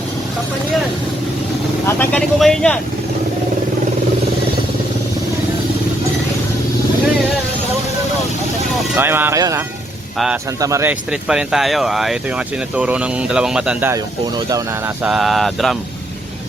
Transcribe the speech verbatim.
Tapan niyo yan. Tatanggalin ko kayo niyan. Okay mga kayon ha. Uh, Santa Maria Street pa rin tayo. Uh, ito yung sinuturo ng dalawang matanda. Yung puno daw na nasa drum.